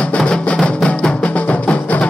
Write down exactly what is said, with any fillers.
(no speech)